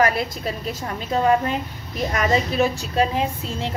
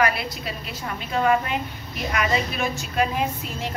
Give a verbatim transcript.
वाले चिकन के शामी कबाब हैं। ये आधा किलो चिकन है, सीने का